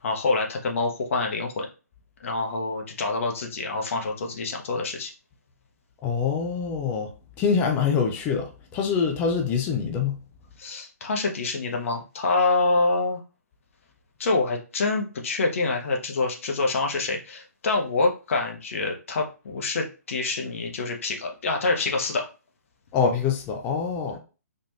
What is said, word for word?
然后后来他跟猫互换了灵魂，然后就找到了自己，然后放手做自己想做的事情。哦，听起来蛮有趣的。它是它是迪士尼的吗？它是迪士尼的吗？它这我还真不确定啊，它的制作制作商是谁？但我感觉它不是迪士尼，就是皮克啊，它是皮克斯的。哦，皮克斯的哦。